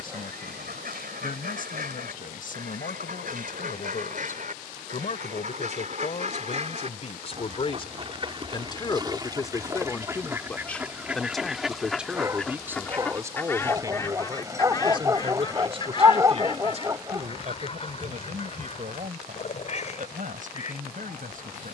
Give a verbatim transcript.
Their nesting nesters some remarkable and terrible birds. Remarkable because their claws, wings, and beaks were brazen, and terrible because they fed on human flesh and attacked with their terrible beaks and claws all who came near the bite. This and Erythis were two females who, after having been an enmity for a long time, at last became the very best of friends.